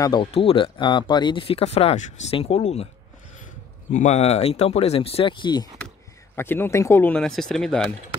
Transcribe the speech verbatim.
da altura, a parede fica frágil, sem coluna. Uma, então, por exemplo, se aqui, aqui não tem coluna nessa extremidade,